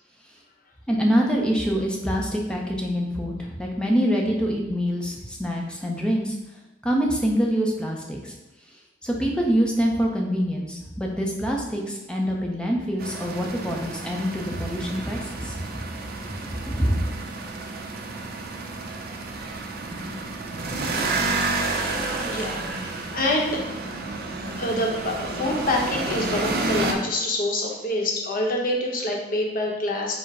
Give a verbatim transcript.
And another issue is plastic packaging in food. Like many ready to eat meals, snacks, and drinks come in single use plastics. So people use them for convenience, but these plastics end up in landfills or water bodies, adding to the pollution crisis. Yeah. And uh, the uh, food packing is one of the largest source of waste. Alternatives like paper, glass,